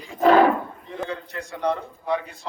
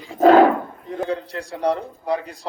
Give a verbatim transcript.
చేస్తున్నారు వారికి